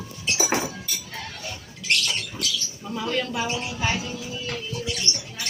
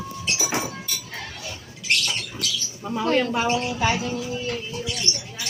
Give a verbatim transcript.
Mamawi ang bawang tayo ng